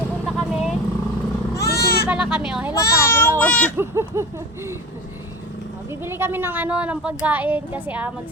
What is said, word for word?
Pupunta kami. Bibili pala kami. Oh, hello ka. Hello. Bibili kami ng ano, ng pagkain kasi ah, mag